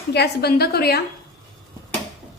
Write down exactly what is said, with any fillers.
Gas बंद करूया.